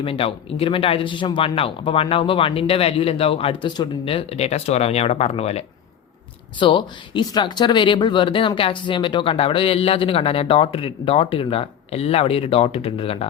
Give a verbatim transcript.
Increment ആവും. Increment ആയതിനു ശേഷം വൺ ആവും. അപ്പോൾ വൺ ആകുമ്പോൾ വണ്ണിൻ്റെ വാല്യൂയിൽ എന്താവും, അടുത്ത സ്റ്റുഡൻറ്റിൻ്റെ ഡേറ്റ സ്റ്റോർ ആവും, ഞാൻ അവിടെ പറഞ്ഞ പോലെ. സോ ഈ സ്ട്രക്ചർ വേരിയബിൾ വെറുതെ നമുക്ക് ആക്സസ് ചെയ്യാൻ പറ്റുമോ? കണ്ട അവിടെ എല്ലാത്തിനും കണ്ട ഞാൻ ഡോട്ട് ഡോട്ട് ഇടണ്ട, എല്ലാം അവിടെ ഒരു ഡോട്ട് ഇട്ടിട്ടുണ്ട് കണ്ട.